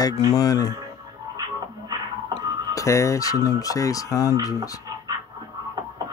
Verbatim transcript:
Like money, cash in them checks, hundreds.